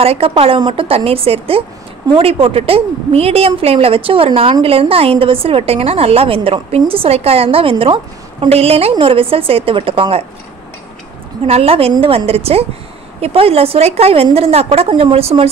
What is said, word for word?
அரை கப் அளவு மட்டும் தண்ணீர் சேர்த்து மூடி போட்டுட்டு மீடியம் ஃப்ளேமில் வச்சு ஒரு நான்குலேருந்து ஐந்து விசில் விட்டிங்கன்னா நல்லா வெந்துடும். பிஞ்சு சுரைக்காயாக இருந்தால் வெந்துடும், அப்படி இல்லைன்னா இன்னொரு விசில் சேர்த்து விட்டுக்கோங்க. நல்லா வெந்து வந்துருச்சு. இப்போ இதில் சுரைக்காய் வெந்திருந்தால் கூட கொஞ்சம் முழுசு முழுசு